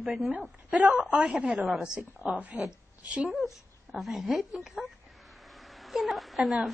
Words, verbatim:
bread and milk. But I, I have had a lot of sick. I've had shingles. I've had whooping cough. You know, and I've